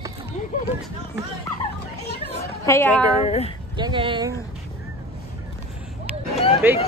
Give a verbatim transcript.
Hey y'all. Gang gang. Big